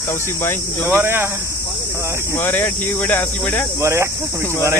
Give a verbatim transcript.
तौसीफ भाई जो मरे ठीक बढ़िया असली बढ़िया मरे